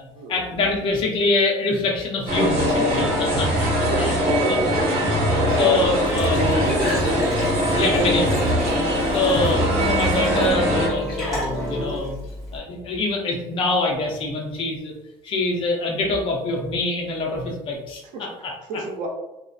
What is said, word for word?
And that is basically a reflection of you. So, uh, yeah, many. So, so my daughter also, you know, uh, even it's now I guess even she's she's a, a ditto copy of me in a lot of respects.